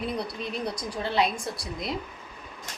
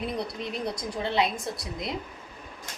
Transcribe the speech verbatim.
Weaving వచ్చి weaving వచ్చింది చూడండి, లైన్స్ వచ్చింది.